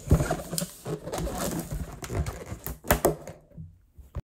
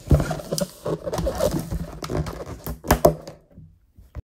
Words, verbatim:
(no speech)